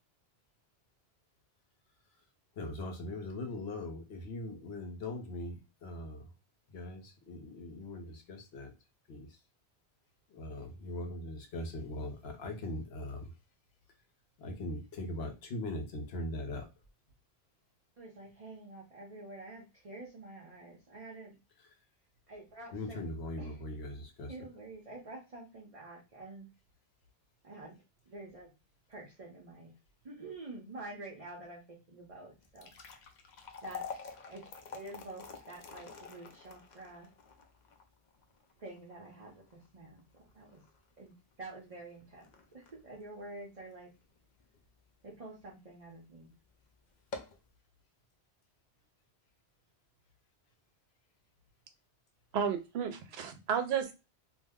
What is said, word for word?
That was awesome. It was a little low. If you would indulge me, uh, guys, you, you want to discuss that piece. Uh, you're welcome to discuss it. Well, I, I can um, I can take about two minutes and turn that up. It was like hanging off everywhere. I have tears in my eyes. I had to. I brought. Let me turn the volume up while you guys discuss it. I brought something back, and I had. There's a person in my mind right now that I'm thinking about. So that it, it invokes that like root chakra thing that I had with this man. So that was it, that was very intense. And your words are like they pull something out of me. Um, I'll just